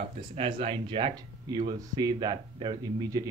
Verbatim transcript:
This. As I inject, you will see that there is immediate